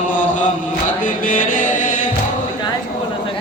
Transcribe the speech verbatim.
मोहम्मद मेरे